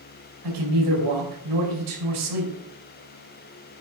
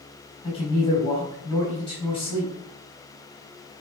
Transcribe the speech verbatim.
I can neither walk, nor eat, nor sleep.